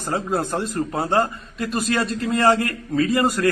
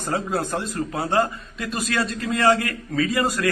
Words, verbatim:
slug Granth Sahib ਦੇ ਸਰੂਪਾਂ ਦਾ, ਤੇ ਤੁਸੀਂ ਅੱਜ ਕਿਵੇਂ ਆ ਗਏ ਮੀਡੀਆ ਨੂੰ